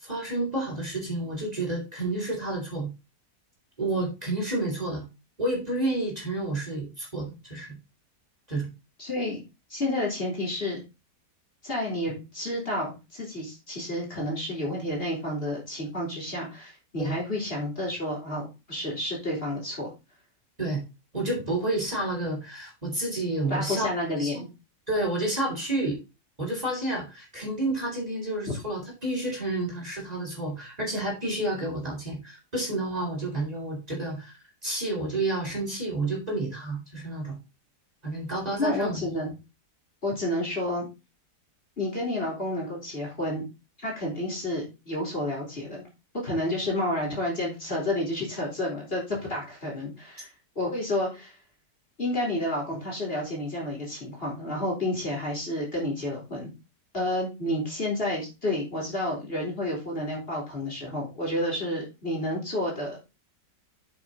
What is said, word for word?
发生不好的事情，我就觉得肯定是他的错，我肯定是没错的，我也不愿意承认我是有错的，就是这种。所以现在的前提是在你知道自己其实可能是有问题的那一方的情况之下，你对还会想着说啊，不是，是对方的错，对，我就不会下那个我自己，我就下拉不下那个下，脸。对我就下不去。我就发现，肯定他今天就是错了，他必须承认他是他的错，而且还必须要给我道歉。不行的话，我就感觉我这个气我就要生气，我就不理他，就是那种，反正高高那我在上的。只能我只能说，你跟你老公能够结婚，他肯定是有所了解的，不可能就是贸然突然间扯着你就去扯证了，这这不大可能。我会说，应该你的老公他是了解你这样的一个情况，然后并且还是跟你结了婚。呃，你现在对我知道人会有负能量爆棚的时候，我觉得是你能做的